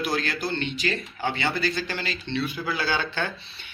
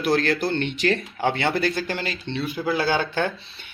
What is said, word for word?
हो रही है। तो नीचे आप यहाँ पे देख सकते हैं मैंने एक न्यूज़पेपर लगा रखा है।